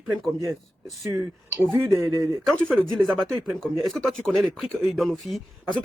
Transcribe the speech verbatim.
Ils prennent combien sur, au vu des, des... Quand tu fais le deal, les abatteurs, ils prennent combien? Est-ce que toi, tu connais les prix qu'ils donnent aux filles? Parce que